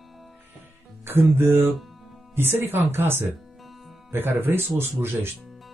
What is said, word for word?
Când biserica în casă pe care vrei să o slujești